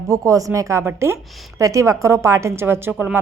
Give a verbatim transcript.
డబ్బు కోసమే కాబట్టి ప్రతి ఒక్కరూ పాటించవచ్చు. కుల